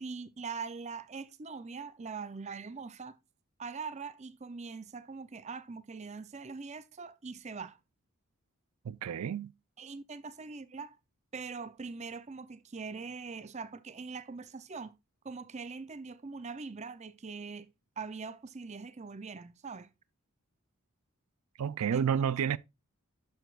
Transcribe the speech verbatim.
y la, la exnovia, la, la hermosa, agarra y comienza como que, ah, como que le dan celos y eso, y se va. Ok. Él intenta seguirla, pero primero como que quiere, o sea, porque en la conversación, como que él entendió como una vibra de que había posibilidades de que volvieran, ¿sabes? Ok, no, no Entonces, tienes.